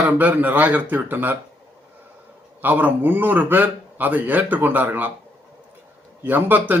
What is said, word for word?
பேர் நிராகரித்து விட்டனர். அப்புறம் முன்னூறு பேர் அதை ஏற்றுக்கொண்டார்களாம். எண்பத்தஞ்சு